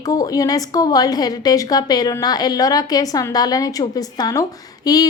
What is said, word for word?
మీకు UNESCO world హెరిటేజ్గా పేరున్న Ellora caves అందాలని చూపిస్తాను. ఈ